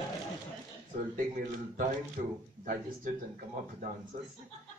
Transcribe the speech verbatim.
So it'll take me a little time to digest it and come up with the answers.